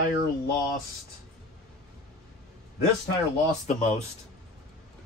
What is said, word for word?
Tire lost, this tire lost the most.